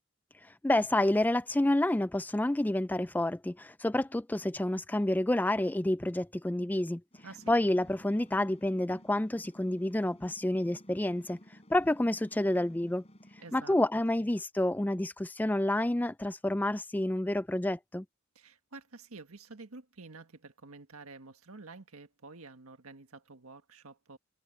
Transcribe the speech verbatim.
Beh, sai, le relazioni online possono anche diventare forti, soprattutto se c'è uno scambio regolare e dei progetti condivisi. Ah sì? Poi la profondità dipende da quanto si condividono passioni ed esperienze, proprio come succede dal vivo. Ma tu hai Esatto. mai visto una discussione online trasformarsi in un vero progetto? Guarda, sì, ho visto dei gruppi nati per commentare mostre online che poi hanno organizzato workshop